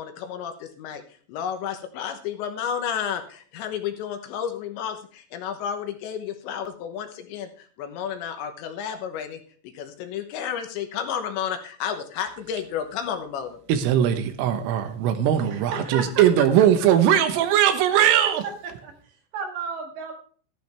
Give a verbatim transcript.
to come on off this mic. Lord Reciprocity Ramona. Honey, we're doing closing remarks, and I've already gave you flowers, but once again, Ramona and I are collaborating because it's the new currency. Come on, Ramona. I was hot today, girl. Come on, Ramona. It's that lady R R Ramona Rogers in the room for real, for real, for real.